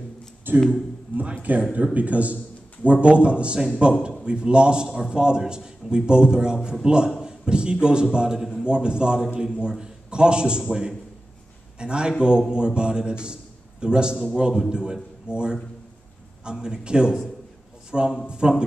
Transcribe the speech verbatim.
to my character because we're both on the same boat. We've lost our fathers, and we both are out for blood. But he goes about it in a more methodically, more cautious way, and I go more about it as the rest of the world would do it. More, I'm going to kill from from the